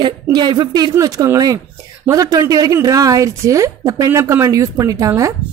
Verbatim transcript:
இங்கே ஃபிஃப்டி இருக்குன்னு வச்சுக்கோங்களேன். மொதல் டுவெண்ட்டி வரைக்கும் ட்ரா ஆயிடுச்சு. இந்த பென் அப் கமாண்ட் யூஸ் பண்ணிட்டாங்க.